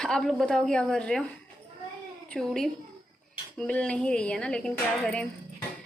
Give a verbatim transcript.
आप लोग बताओ क्या कर रहे हो? चूड़ी मिल नहीं रही है ना, लेकिन क्या करें,